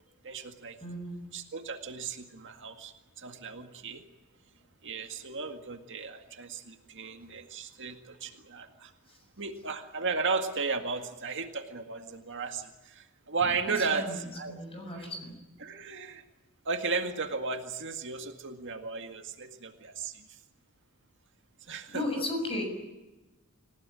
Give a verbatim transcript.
Then she was like, she's going to actually sleep in my house. So I was like, okay. Yeah, so when we got there, I tried sleeping, then she started touching me. And, ah, me, ah, I mean, I don't want to tell you about it. I hate talking about it, it's embarrassing. But I know It's that. fine. It's fine. You don't have to. Okay, let me talk about it since you also told me about yours. Let it not be as if. No, it's okay.